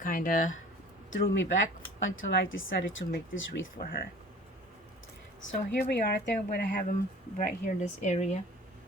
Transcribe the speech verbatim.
kind of threw me back until I decided to make this wreath for her. So here we are. I think I'm going to have them right here in this area.